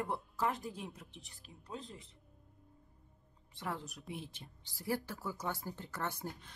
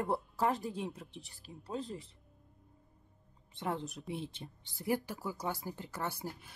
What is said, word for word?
Каждый день практически им пользуюсь. Сразу же, видите, свет такой классный, прекрасный.